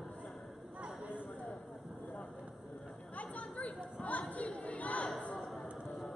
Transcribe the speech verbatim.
Lights on three. One, two, three, lights.